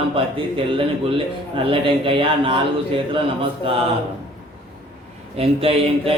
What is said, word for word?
పత్తి తెల్లని గుల్లె నల్ల టెంకయ్య నాలుగు చేతుల నమస్కారం. ఎంక ఎంక